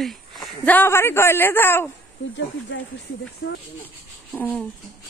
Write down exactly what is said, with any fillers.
যাও বাড়ি কইলে যাও।